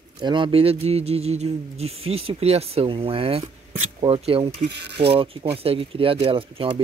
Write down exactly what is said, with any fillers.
Ela é uma abelha de, de, de, de difícil criação, não é qualquer um que, que consegue criar delas, porque é uma abelha